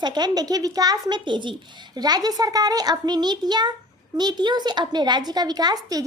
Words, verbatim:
second देखिए विकास में तेजी, राज्य सरकारें अपनी नीतियाँ नीतियों से अपने राज्य का विकास तेजी